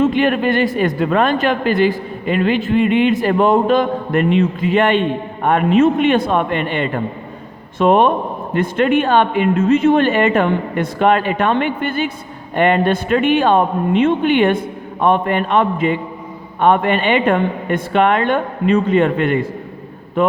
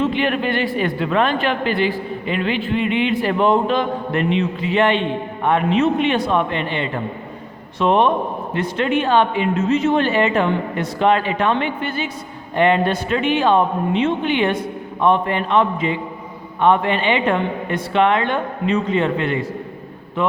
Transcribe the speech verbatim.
Nuclear physics is the branch of physics in which we read about uh, the nuclei or nucleus of an atom. So the study of individual atom is called atomic physics, and the study of nucleus of an object of an atom is called nuclear physics.